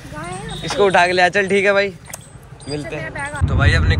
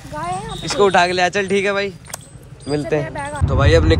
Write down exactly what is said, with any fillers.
इसको उठा के ले आ। चल ठीक है भाई, मिलते हैं। तो भाई अब